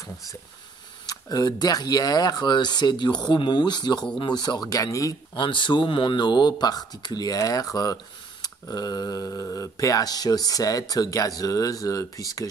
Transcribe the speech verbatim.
foncé. Euh, derrière, euh, c'est du houmous, du houmous organique. En dessous, mon eau particulière, euh, euh, pH sept, gazeuse, euh, puisque